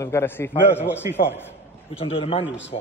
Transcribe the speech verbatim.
We've got a C five. No, so what C five? Which I'm doing a manual swap.